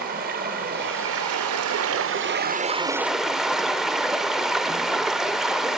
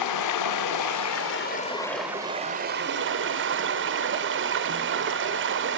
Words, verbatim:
(no speech)